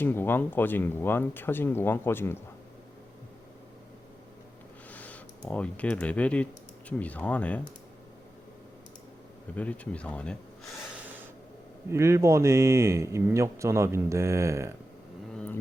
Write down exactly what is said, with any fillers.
켜진 구간, 꺼진 구간, 켜진 구간, 꺼진 구간. 어, 이게 레벨이 좀 이상하네. 레벨이 좀 이상하네. 일 번이 입력 전압인데